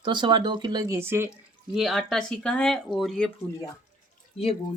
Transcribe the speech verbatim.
तो सवा दो किलो घी से ये आटा सीखा है और ये फूलिया ये गूंद